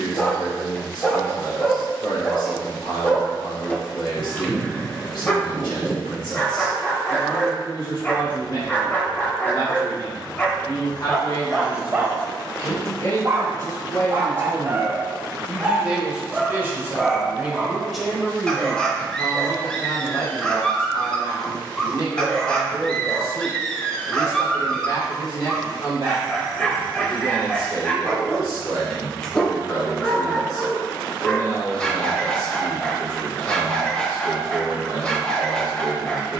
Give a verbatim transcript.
series algorithms uh, started off to compile on root flags, some gentle princess. The armored cruiser squads remain. The left remain. Being halfway around as well. They are just way until now. If you think they were suspicious of them, make group chamber reboot. I'll make it down the lightning box high around. Nick goes back forward to sleep. We stuck it in the back of his neck and come back. He began its steady roll, sweating, crowding trees. And then all was back at speed, which would come, straightforward, running, falls, breaking,